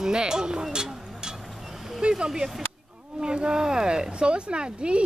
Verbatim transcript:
Neck. Oh my God. Please don't be a fish. Oh my God. So it's not deep.